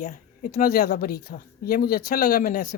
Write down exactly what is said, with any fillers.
इतना ज़्यादा बारीक था। ये मुझे अच्छा लगा, मैंने ऐसे